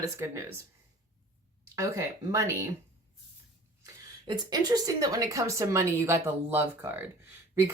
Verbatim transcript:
is good news. Okay, money. It's interesting that when it comes to money, you got the love card.